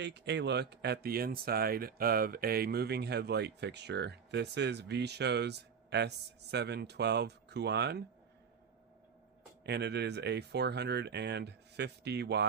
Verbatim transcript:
Take a look at the inside of a moving headlight fixture. This is VShows S seven twelve Kuan, and it is a four hundred fifty watt